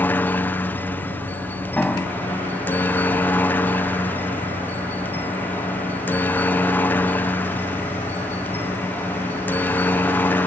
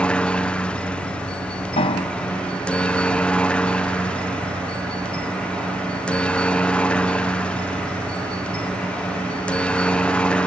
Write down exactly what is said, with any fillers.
(no speech)